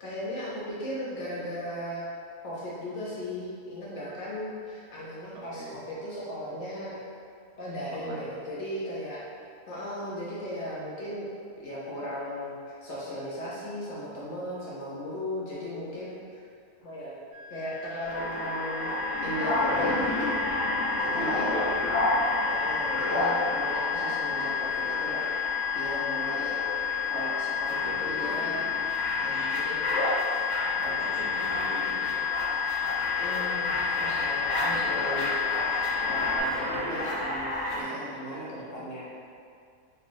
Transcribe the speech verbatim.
Kayaknya aku pikir gara-gara Covid juga sih. Ingat nggak kan anak-anak pas Covid itu sekolahnya eh, daring ya. Online. Jadi kayak, ah, jadi kayak mungkin ya kurang sosialisasi sama temen, sama guru. Jadi mungkin apa ya, kayak terlalu indoor gitu. Jadi Heeh, jadi menurut aku sih semenjak Covid itu ya mulai kalau sekolah itu ya mungkin Dibatasi dulu gitu. hmm, terus kayak aku suruh olahraga juga sih ya gimana ke depannya.